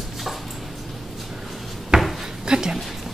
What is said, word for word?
Katja.